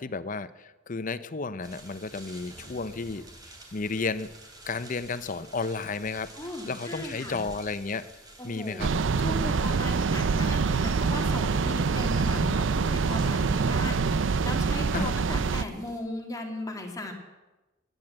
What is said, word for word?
ที่แบบว่า คือในช่วงนั้นน่ะ มันก็จะมีช่วงที่มีเรียน การเรียนการสอนออนไลน์ไหมครับ? อ้อ แล้วเขาใช่ค่ต้องใช้จะ อ อะไรอย่างเงี้ย มโอ้โฮ ีไหมครับ? ช่วงเรียนออนไลน์ของเราเนี่ย เหมือนกับว่าสอนตรงค่ะ ตอนสอนที่บ้าน แล้วใช้จอตั้งแต่ แปด โมงยันบ่าย สาม